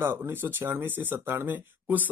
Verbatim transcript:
उन्नीस सौ छियानवे से सत्तानवे कुछ